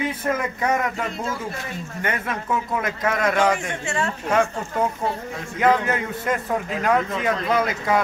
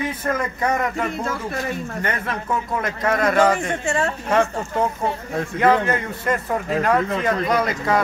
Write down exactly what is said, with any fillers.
Više lekara da budu, ne znam koliko lekara rade, kako toliko, javljaju se s ordinacija dva lekara.